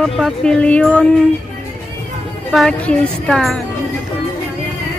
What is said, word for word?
Pavilion Pakistan.